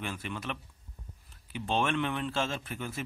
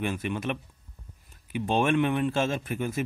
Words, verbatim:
frequency, मतलब कि vowel movement का अगर फ्रिक्वेंसी